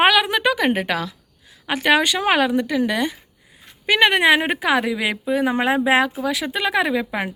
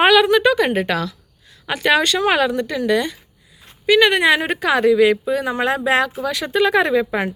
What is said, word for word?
വളർന്നിട്ടൊക്കെ ഉണ്ട് കേട്ടോ, അത്യാവശ്യം വളർന്നിട്ടുണ്ട്. പിന്നെ അത് ഞാനൊരു കറിവേപ്പ്, നമ്മളെ ബാക്ക് വശത്തുള്ള കറിവേപ്പാണ്